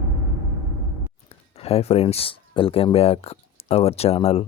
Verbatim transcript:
Hi friends, welcome back our channel.